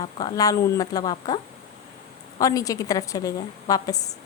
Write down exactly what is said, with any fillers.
आपका लाल ऊन मतलब आपका, और नीचे की तरफ चलेगा वापस।